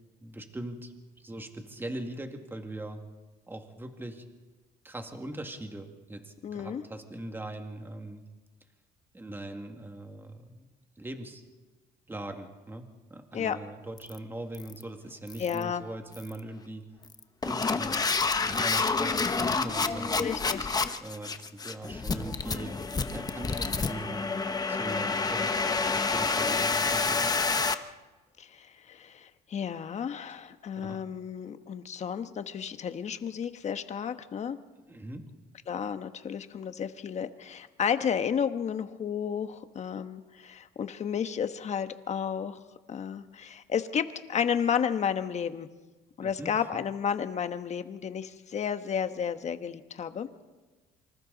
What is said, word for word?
bestimmt so spezielle Lieder gibt, weil du ja auch wirklich krasse Unterschiede jetzt gehabt Mhm. hast in deinen, ähm in deinen, äh, Lebenslagen, ne? Äh, Ja. einmal Deutschland, Norwegen und so. Das ist ja nicht nur so, Ja. als wenn man irgendwie, äh, in einer Stadt ist, wo nicht nur die Musik Richtig. ist. Äh, das sind ja schon irgendwie andere Themen, Themen, oder? Was würdest du da sagen? Ja, Ja. ähm, und sonst natürlich italienische Musik sehr stark, ne? Mhm. Klar, natürlich kommen da sehr viele alte Erinnerungen hoch, ähm, und für mich ist halt auch, äh es gibt einen Mann in meinem Leben oder es gab Mhm. einen Mann in meinem Leben, den ich sehr, sehr, sehr, sehr geliebt habe.